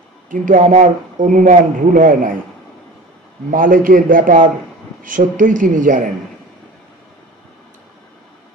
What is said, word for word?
কিন্তু আমার অনুমান ভুল হয় নাই। মালেকের ব্যাপার সত্যই তিনি জানেন।